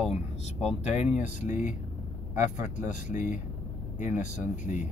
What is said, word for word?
Spontaneously, effortlessly, innocently.